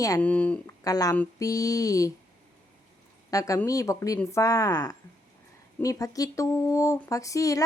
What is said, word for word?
อันกะหล่ำปีแล้วก็มีบักดินฟ้ามีผักกีตูผักชี